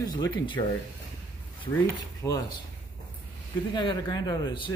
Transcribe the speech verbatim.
Here's the looking chart. Three plus. Good thing I got a granddaughter at six.